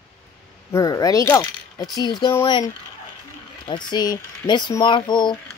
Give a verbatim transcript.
Ready, go. Let's see who's gonna win. Let's see. Miss Marvel